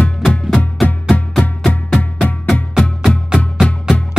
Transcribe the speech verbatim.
(no speech)